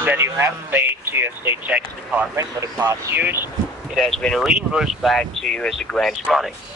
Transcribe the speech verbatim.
that you have paid to your state tax department for the past years, it has been reimbursed back to you as a grant money.